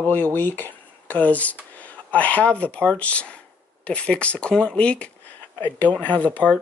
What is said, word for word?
probably a week, because I have the parts to fix the coolant leak. I don't have the part